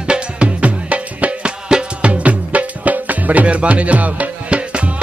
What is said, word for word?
बड़ी मेहरबानी जनाब।